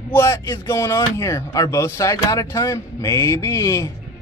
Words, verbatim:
What is going on here? Are both sides out of time? Maybe.